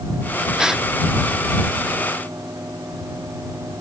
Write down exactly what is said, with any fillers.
(no speech)